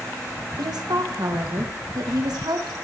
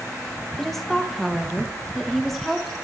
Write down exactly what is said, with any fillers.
It is thought, however, that he was helped